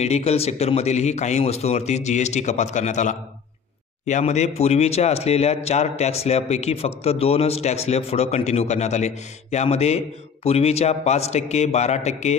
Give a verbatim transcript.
Medical सेक्टरमधीलही काही वस्तूंवरती G S T कपात करण्यात आला। यामध्ये पूर्वीच्या असलेल्या चार टॅक्स स्लॅबपैकी फक्त दोनच टॅक्स स्लॅब पुढं कंटिन्यू करण्यात आले। यामध्ये पूर्वीच्या पाच टक्के, बारा टक्के